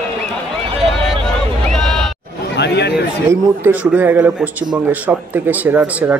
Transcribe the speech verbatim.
এই মুহূর্তে শুরু হয়ে গেল পশ্চিমবঙ্গের সব থেকে সেরার সেরা